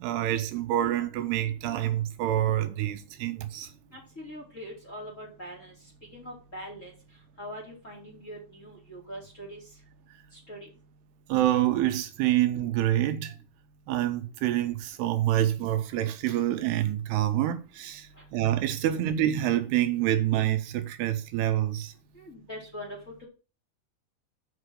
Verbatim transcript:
Uh, it's important to make time for these things. Absolutely, it's all about balance. Speaking of balance, how are you finding your new yoga studies? Study. Oh, it's been great. I'm feeling so much more flexible and calmer. Uh, it's definitely helping with my stress levels. Hmm, that's wonderful to